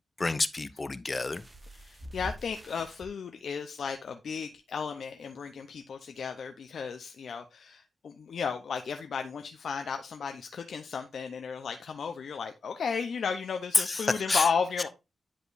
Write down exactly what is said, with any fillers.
brings people together. Yeah, I think uh, food is like a big element in bringing people together because, you know, w- you know, like everybody, once you find out somebody's cooking something and they're like, come over, you're like, okay, you know, you know, there's, there's food involved. You're like,